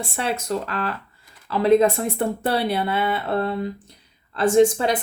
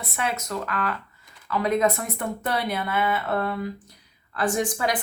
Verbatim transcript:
sexo, a, a uma ligação instantânea, né? Um, às vezes parece